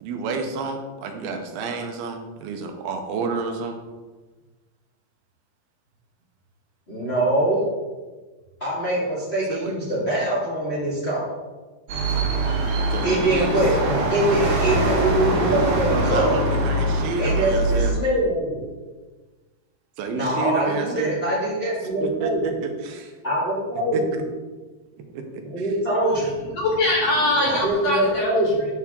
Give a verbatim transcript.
You waste some, like you got a stain or something, and these are are odor or something. No. I made a mistake and used the bathroom in this car. It didn't work. It didn't work. And that's the smell. So you no, I didn't that. I did that for you. I would have told you. I told you. You can, uh, you can start with that.